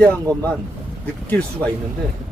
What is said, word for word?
대한 것만 느낄 수가 있는데